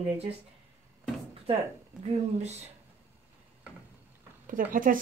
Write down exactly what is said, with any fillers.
Bu da güğümüz. Bu da patates.